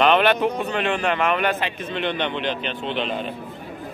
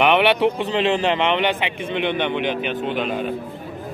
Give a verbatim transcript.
Mavla to'qqiz milliondan, mavla sakkiz milliondan bo'layotgan savdolari.